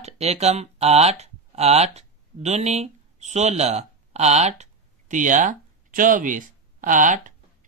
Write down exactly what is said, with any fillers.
एकम आठ, आठ दूनी सोलह, आठ तिया चौबीस, आठ